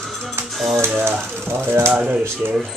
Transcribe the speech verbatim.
Oh yeah, oh yeah, I know you're scared.